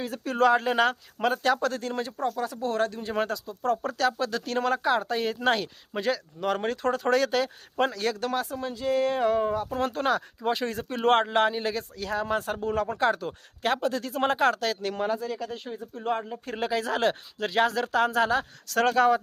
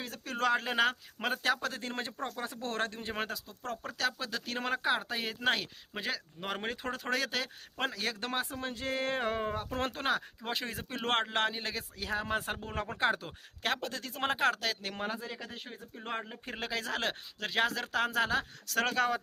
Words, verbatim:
पिल्लू आडलं ना मला त्या पद्धतीने म्हणजे प्रॉपर असं बोहरा देऊन जे म्हणत असतो प्रॉपर त्या पद्धतीने मला काढता येत नाही. म्हणजे नॉर्मली थोडं थोडं येतंय पण एकदम असं म्हणजे आपण म्हणतो ना किंवा शेळीचं पिल्लू आडलं आणि लगेच ह्या माणसाला बोलून आपण काढतो त्या पद्धतीचं मला काढता येत नाही. मला जर एखाद्या शेळीचं पिल्लू आडलं फिरलं काही झालं जर जास्त जर ताण झाला सरळ गावात